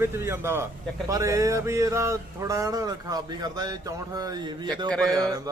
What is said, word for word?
ਵਿੱਚ ਵੀ ਆਂਦਾ ਵਾ, ਪਰ ਇਹ ਆ ਵੀ ਇਹਦਾ ਥੋੜਾ ਜਿਹਾ ਖਰਾਬ ਵੀ ਕਰਦਾ ਇਹ ਚੌਂਹਠ ਇਹ ਵੀ ਇਹਦੇ ਉੱਪਰ ਆ ਜਾਂਦਾ।